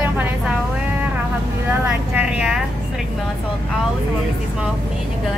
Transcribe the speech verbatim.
Yang pada sawer, alhamdulillah lancar ya, sering banget sold out, sama bisnis Mama Puji juga